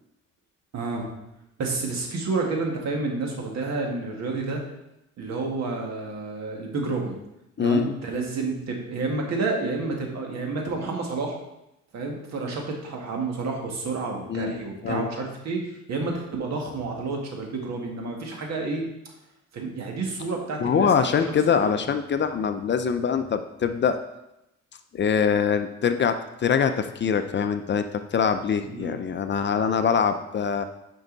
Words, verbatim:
اه، بس بس في صورة كده انت فاهم الناس واخداها ان الرياضي ده اللي هو البيج رامي. لو امم. انت لازم تبقى يا اما كده، يا اما تبقى يا اما تبقى محمد صلاح، فاهم، في رشاقة محمد صلاح والسرعة امم. والجري وبتاع اه. ومش عارف ايه، يا اما تبقى ضخم وعضلات شبه البيج رامي، انما مفيش حاجة ايه في، يعني دي الصورة بتاعت ما هو الناس عشان كده، الشخص. علشان كده احنا لازم بقى انت بتبدأ اه ترجع تراجع تفكيرك، فاهم؟ انت انت بتلعب ليه؟ يعني انا هل انا بلعب